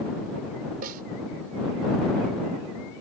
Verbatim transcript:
(no speech)